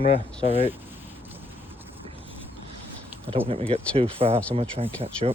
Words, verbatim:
Sorry, I don't think we get too far, so I'm going to try and catch up.